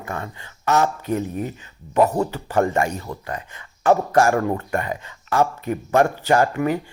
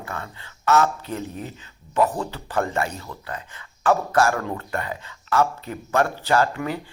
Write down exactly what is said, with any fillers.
कान आपके लिए बहुत फलदायी होता है। अब कारण उठता है आपके बर्थ चार्ट में